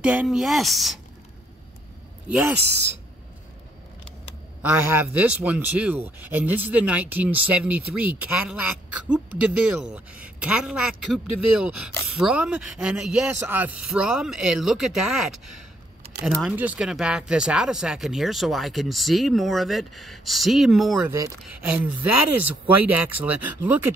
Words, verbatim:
Then yes. Yes. I have this one too, and this is the nineteen seventy-three Cadillac Coupe de Ville. Cadillac Coupe de Ville from, and yes, uh, from, and look at that. And I'm just going to back this out a second here so I can see more of it, see more of it, and that is quite excellent. Look at